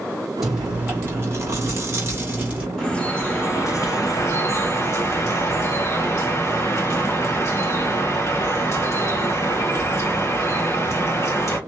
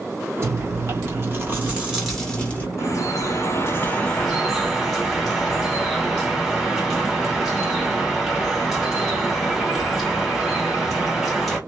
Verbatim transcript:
(no speech)